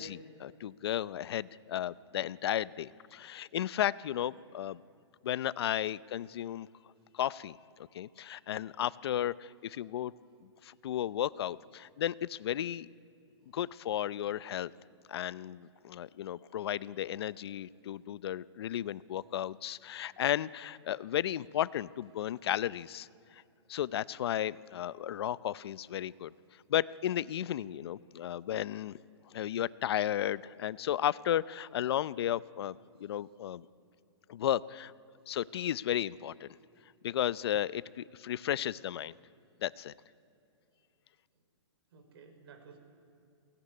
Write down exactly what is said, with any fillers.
energy uh, to go ahead uh, the entire day. In fact, you know, uh, when I consume c- coffee, okay, and after if you go f- to a workout, then it's very good for your health and uh, you know providing the energy to do the relevant workouts and uh, very important to burn calories. So that's why uh, raw coffee is very good. But in the evening, you know uh, when uh, you are tired, and so after a long day of uh, you know uh, work, so tea is very important because uh, it re- refreshes the mind. That's it. Okay, that was